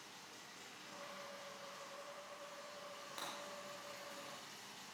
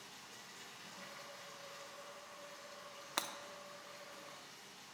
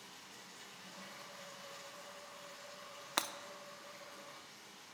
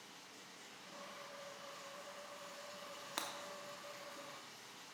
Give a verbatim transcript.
(no speech)